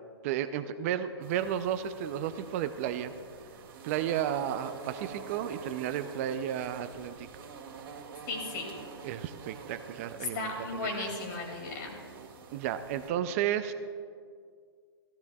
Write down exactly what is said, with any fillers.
ver, ver los dos este, los dos tipos de playa, playa Pacífico y terminar en playa Atlántico. Sí, sí. Espectacular. Está buenísima la idea. Ya, entonces